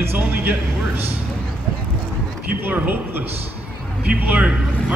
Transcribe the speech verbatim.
It's only getting worse. People are hopeless. People are